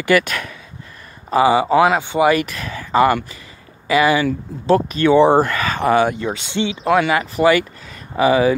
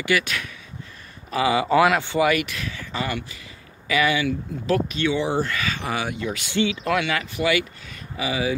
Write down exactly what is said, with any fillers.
ticket uh, on a flight um, and book your uh, your seat on that flight. Uh,